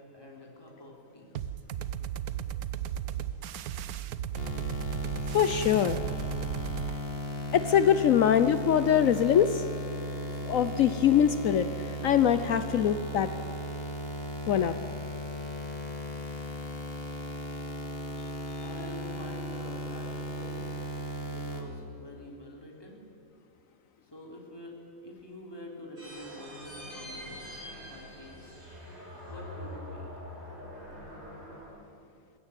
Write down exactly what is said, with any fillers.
and a cup of tea. For sure. It's a good reminder for the resilience of the human spirit. I might have to look that one up. I find the latter. It was very well written. So if we if you were to recommend one book from that series, what would it be?